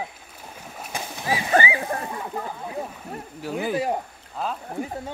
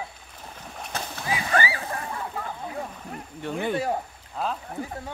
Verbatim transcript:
Đường này. Hả?